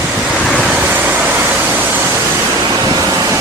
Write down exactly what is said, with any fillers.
(no speech)